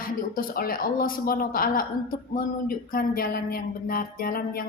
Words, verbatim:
diutus oleh Allah Subhanahu wa taala untuk menunjukkan jalan yang benar, jalan yang